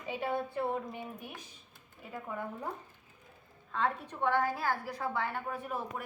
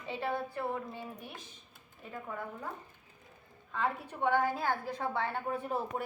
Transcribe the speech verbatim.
এটা হচ্ছে ওর main dish, এটা করা হলো। আর কিছু করা হয়নি, আজকে সব বায়না করেছিল ওপরে